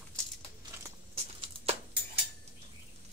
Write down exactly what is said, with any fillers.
(no speech)